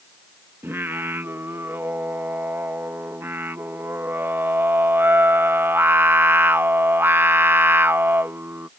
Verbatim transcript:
(no speech)